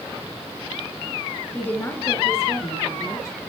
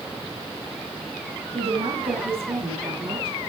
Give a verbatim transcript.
He did not get this one.